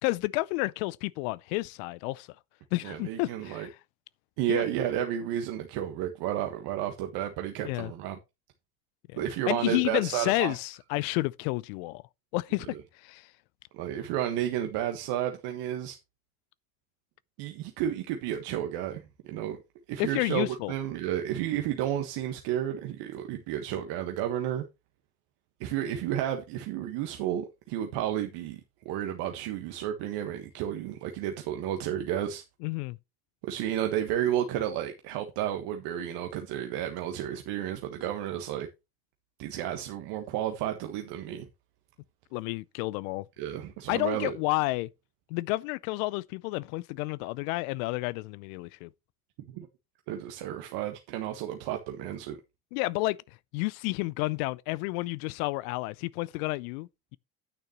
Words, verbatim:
Because the governor kills people on his side also. Yeah, he can like, yeah, he had every reason to kill Rick right off, right off the bat, but he kept yeah. him around. Yeah. If you're and on he his even says, "I should have killed you all." Like, yeah. like if you're on Negan's bad side, the thing is, he, he could he could be a chill guy, you know. If, if you're, you're useful, with him, yeah, if you if you don't seem scared, he could be a chill guy. The governor, if you're if you have if you were useful, he would probably be worried about you usurping him and kill you like he did to the military guys. Mm-hmm. Which, you know, they very well could have like helped out Woodbury, you know, because they they had military experience. But the governor is like, these guys are more qualified to lead than me. Let me kill them all. Yeah, I don't rather. get why the governor kills all those people, then points the gun at the other guy, and the other guy doesn't immediately shoot. They're just terrified, and also the plot demands it. Yeah, but like you see him gun down everyone you just saw were allies. He points the gun at you.